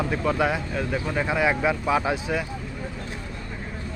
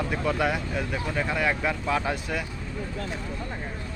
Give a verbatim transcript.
দেখুন এখানে একবার পাট আসছে।